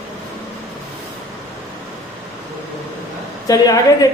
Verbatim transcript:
चलिए आगे देखिए।